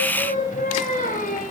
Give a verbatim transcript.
(no speech)